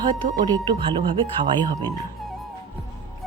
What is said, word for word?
হয়তো ওর একটু ভালোভাবে খাওয়াই হবে না।